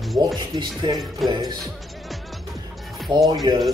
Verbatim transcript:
Watch this take place for four years